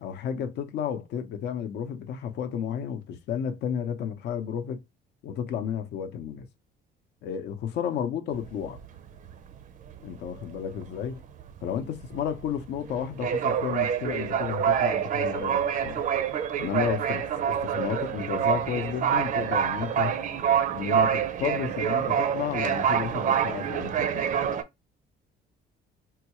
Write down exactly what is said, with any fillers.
او حاجه بتطلع وبتعمل البروفيت بتاعها في وقت معين، وبتستنى التانيه لغايه ما تحقق البروفيت وتطلع منها في الوقت المناسب. آه، الخساره مربوطه بطلوعك، انت واخد بالك ازاي؟ فلو انت استثمارك كله في نقطه واحده وحصل فيها مشكله انت كده هتطلع. انما لو استثماراتك متوزعه كويس جدا تقدر ان انت ما تضطرش ان انت تطلع.